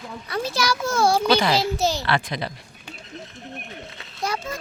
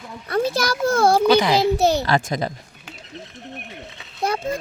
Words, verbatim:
আমি যাব, আমি ট্রেন দে। আচ্ছা যাবে।